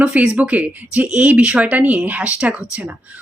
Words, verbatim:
ফেসবুকে যে এই বিষয়টা নিয়ে হ্যাশট্যাগ হচ্ছে না।